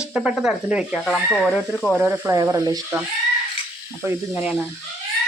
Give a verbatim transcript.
ഇഷ്ടപ്പെട്ട തരത്തിൽ വെക്കാം കേട്ടോ. നമുക്ക് ഓരോരുത്തർക്കും ഓരോരോ ഫ്ലേവറല്ലേ ഇഷ്ടം. അപ്പോൾ ഇതിങ്ങനെയാണ്.